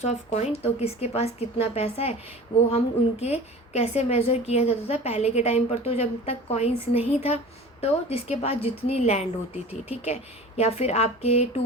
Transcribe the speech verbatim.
Of coin, तो किसके पास कितना पैसा है वो हम उनके कैसे मेज़र किया जाता था पहले के टाइम पर। तो जब तक कॉइन्स नहीं था तो जिसके पास जितनी लैंड होती थी, ठीक है, या फिर आपके टू